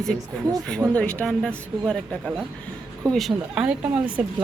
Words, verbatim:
যে খুব সুন্দর স্ট্যান্ডার্ড সুপার একটা কালার, খুবই সুন্দর। আরেকটা মাল আছে